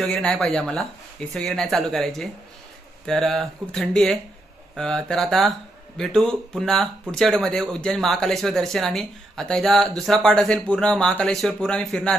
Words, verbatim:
वगैरे नाही पाहिजे आम्हाला, एसी वगैरे नाही चालू करायचे. तर खूप थंडी आहे. तर आता भेटू पुन्हा पुढच्या व्हिडिओमध्ये. उज्जैन महाकालेश्वर दर्शन आणि आता याचा दुसरा पार्ट असेल पूर्ण महाकालेश्वर पूर्ण आम्ही फिरणार.